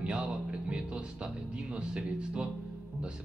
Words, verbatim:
Menjava predmetov sta edino sredstvo, da se